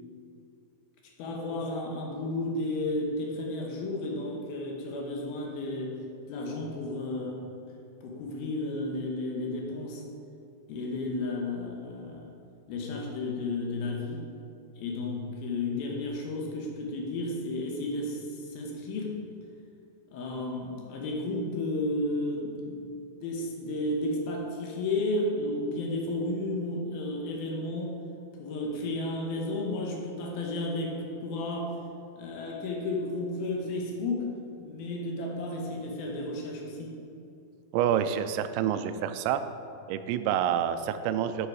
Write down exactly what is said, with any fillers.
Tu peux avoir un, un boulot dès tes premiers jours et donc euh, tu auras besoin de, de l'argent pour, euh, pour couvrir euh, les, les- les dépenses et les, la- la- la- les charges de, de- de la vie. Et donc, euh, une dernière chose que je peux te dire, c'est essayer de s'inscrire à, à des groupes euh, d'ex- des- d'expatriés euh, ou bien des forums, ou, euh, événements pour euh, créer un réseau. Moi, je peux partager avec toi euh, quelques groupes euh, Facebook, mais de ta part, essaye de faire des recherches aussi. Ouais, ouais, je- certainement, je vais faire ça. Et puis, bah, certainement, je vais